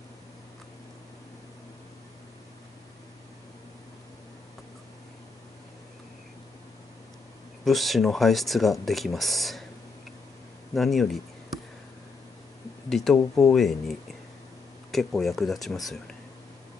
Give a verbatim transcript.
物資の排出ができます。何より離島防衛に結構役立ちますよね。